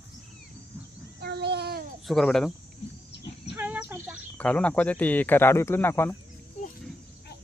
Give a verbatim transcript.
શું કરો બેટા તું? ખાલું નાખવા જાય તે રાડું એકલું જ નાખવાનું?